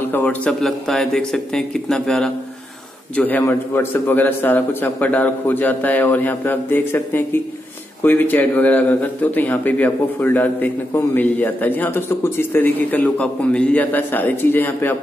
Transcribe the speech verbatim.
का व्हाट्सएप लगता है, देख सकते हैं कितना प्यारा जो है व्हाट्सएप वगैरह सारा कुछ आपका डार्क हो जाता है। और यहाँ पे आप देख सकते हैं कि कोई भी चैट वगैरह अगर करते हो तो यहाँ पे भी आपको फुल डार्क देखने को मिल जाता है। जी हाँ दोस्तों, कुछ इस तरीके का लुक आपको मिल जाता है। सारी चीजें यहाँ पे आप